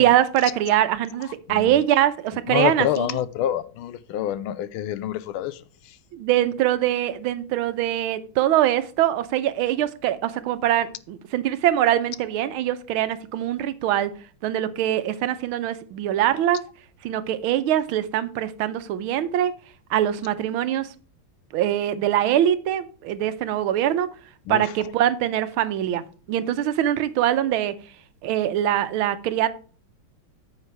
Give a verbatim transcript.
criadas para criar, ajá, entonces a ellas, o sea, No lo crean esperaba, no lo así esperaba, no lo esperaba. No, es que el nombre fuera de eso. dentro de, dentro de todo esto, o sea, ella- ellos, cre- o sea, como para sentirse moralmente bien, ellos crean así como un ritual donde lo que están haciendo no es violarlas, sino que ellas le están prestando su vientre a los matrimonios eh, de la élite eh, de este nuevo gobierno para que Uf, puedan tener familia. Y entonces hacen un ritual donde eh, la, la cría